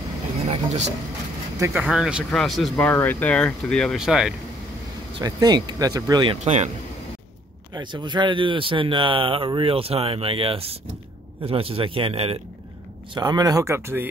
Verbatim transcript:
And then I can just take the harness across this bar right there to the other side. So I think that's a brilliant plan. All right, so we'll try to do this in uh, real time, I guess, as much as I can edit. So I'm gonna hook up to the